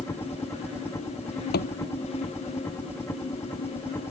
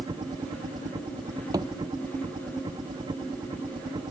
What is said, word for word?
(no speech)